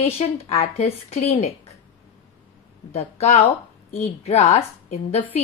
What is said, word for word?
patient at his clinic. The cow eats grass in the field.